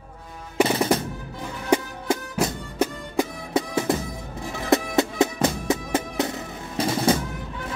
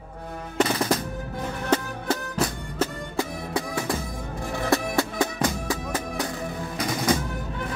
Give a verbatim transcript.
(no speech)